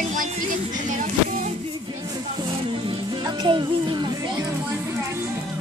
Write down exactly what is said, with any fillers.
Once he gets in the middle. Okay, we need my